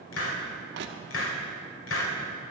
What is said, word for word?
(no speech)